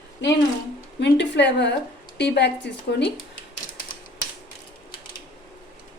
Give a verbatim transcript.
నేను mint flavour tea bag తీసుకొని